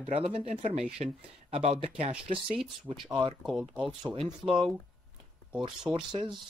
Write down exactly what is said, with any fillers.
relevant information about the cash receipts, which are called also inflow or sources.